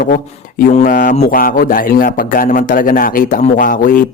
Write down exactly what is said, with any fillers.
ko yung uh, mukha ko dahil nga pagka naman talaga nakita ang mukha ko eh